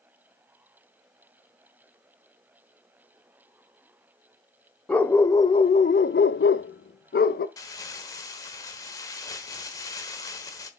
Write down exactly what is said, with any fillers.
(no speech)